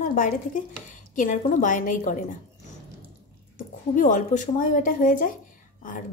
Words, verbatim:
আর বাইরে থেকে কেনার কোনো বায়নাই করে না। তো খুবই অল্প সময় এটা হয়ে যায় আর